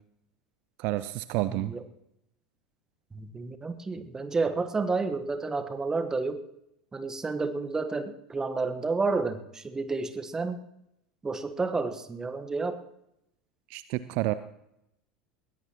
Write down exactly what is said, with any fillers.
Kararsız kaldım. Ya, bilmiyorum ki. Bence yaparsan daha iyi olur. Zaten atamalar da yok. Hani sen de bunu zaten planlarında vardı. Şimdi değiştirsen boşlukta kalırsın ya. Bence yap. İşte karar.